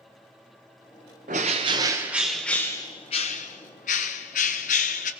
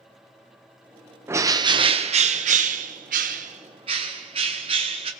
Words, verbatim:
(no speech)